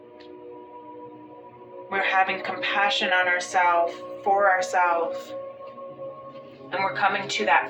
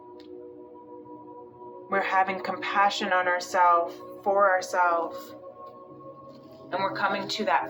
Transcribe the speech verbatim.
We're having compassion on ourselves, for ourselves. And we're coming to that